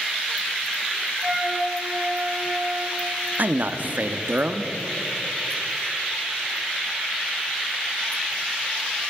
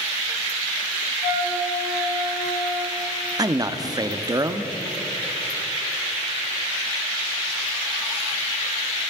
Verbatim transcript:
I'm not afraid of Durham.